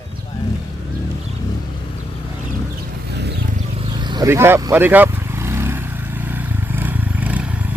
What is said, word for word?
สวัสดีครับสวัสดีครับ